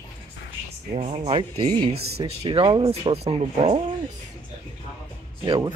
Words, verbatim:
Yeah, I like these. sixty dollars for some LeBrons? Yeah, what